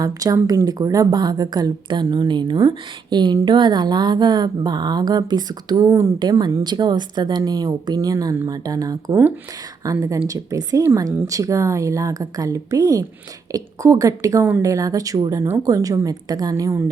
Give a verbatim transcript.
గులాబ్జామ్ పిండి కూడా బాగా కలుపుతాను నేను. ఏంటో అది అలాగా బాగా పిసుకుతూ ఉంటే మంచిగా వస్తుందనే ఒపీనియన్ అనమాట నాకు. అందుకని చెప్పేసి మంచిగా ఇలాగ కలిపి ఎక్కువ గట్టిగా ఉండేలాగా చూడను, కొంచెం మెత్తగానే ఉండే